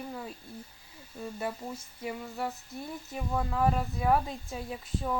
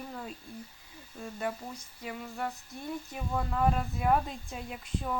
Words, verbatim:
і, допустим, за скільки вона розрядиться, якщо